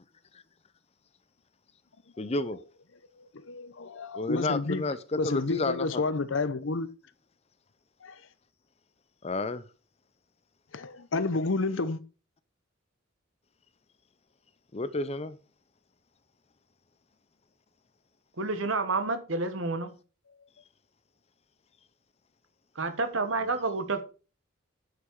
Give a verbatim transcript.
بتجيبه وهناك في ناس قتلوا تسع نفر. السؤال بتاعي بقول اه انا بقول انت قلت شنو؟ كل شنو يا محمد؟ جل اسمه هنا كاتب تمام كاكا وتك